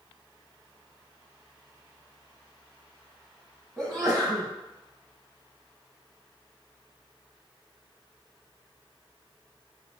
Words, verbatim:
(no speech)